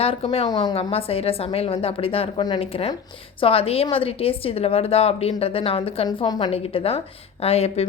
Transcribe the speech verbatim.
எல்லாருக்குமே அவங்க அவங்க அம்மா செய்கிற சமையல் வந்து அப்படி தான் இருக்கும்னு நினைக்கிறேன். ஸோ அதே மாதிரி டேஸ்ட் இதில் வருதா அப்படின்றத நான் வந்து கன்ஃபார்ம் பண்ணிக்கிட்டு தான் எப்பயுமே